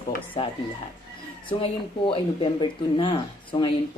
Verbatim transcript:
po sa ating lahat. So ngayon po ay November two na. So ngayon po